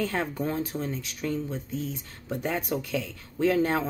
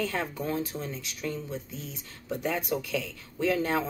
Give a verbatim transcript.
have gone to an extreme with these, but that's okay. We are now